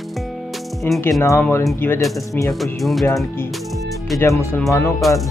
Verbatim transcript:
इनके नाम और इनकी वजह तस्मीया कुछ यूँ बयान की कि जब मुसलमानों का